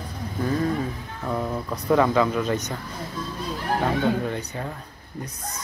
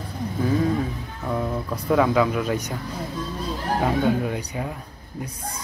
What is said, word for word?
कस्तो राम्रो राम्रो रहेछ राम्रो राम्रो रहेछ यस